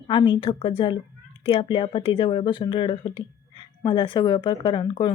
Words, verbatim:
आम्ही थक्कच झालो. ती आपल्या पतीजवळ बसून रडत होती. मला सगळं प्रकरण कळून